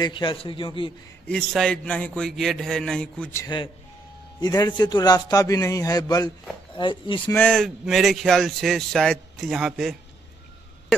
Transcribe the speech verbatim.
एक ख्याल से, क्योंकि इस साइड ना ही कोई गेट है ना ही कुछ है, इधर से तो रास्ता भी नहीं है। बल इसमें मेरे ख्याल से शायद यहाँ पे